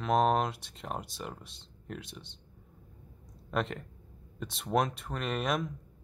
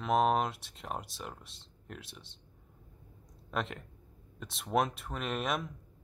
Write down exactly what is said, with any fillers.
Smart card service. Here it is. Okay, it's one twenty a m